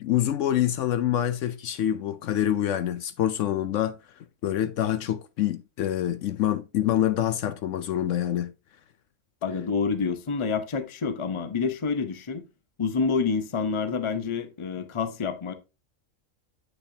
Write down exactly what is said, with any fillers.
Uzun boylu insanların maalesef ki şeyi bu, kaderi bu yani. Spor salonunda böyle daha çok bir e, idman, idmanları daha sert olmak zorunda yani. Aga doğru diyorsun da yapacak bir şey yok ama bir de şöyle düşün. Uzun boylu insanlarda bence e, kas yapmak